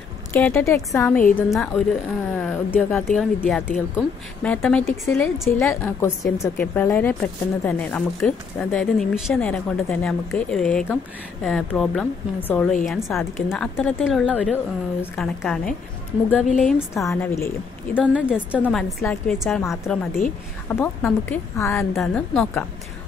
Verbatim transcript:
കേട്ടറ്റ് exam എഴുതുന്ന ഒരു ഉദ്യോഗാർത്ഥികളും വിദ്യാർത്ഥികൾക്കും മാത്തമാറ്റിക്സിലെ ചില ക്വസ്റ്റ്യൻസ് ഒക്കെ വളരെ പെട്ടെന്ന് തന്നെ നമുക്ക്, അതായത് നിമിഷ നേരം കൊണ്ട് തന്നെ നമുക്ക് വേഗം പ്രോബ്ലം സോൾവ് ചെയ്യാൻ സാധിക്കുന്ന അത്തരത്തിലുള്ള ഒരു കണക്കാണ് മുഖവിലയും സ്ഥാനവിലയും. ഇതൊന്ന് ജസ്റ്റ് ഒന്ന് മനസ്സിലാക്കി വെച്ചാൽ മാത്രം മതി. അപ്പോൾ നമുക്ക് എന്താണെന്ന് നോക്കാം.